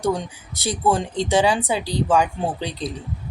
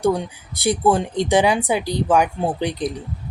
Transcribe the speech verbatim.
शिकून इतरांसाठी वाट मोकळी केली.